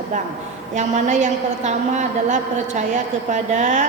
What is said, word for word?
Bang. Yang mana yang pertama adalah percaya kepada